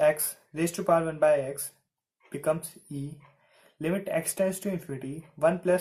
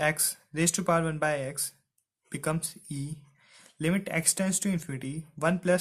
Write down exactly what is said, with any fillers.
x raised to power one by x becomes e, limit x tends to infinity, one plus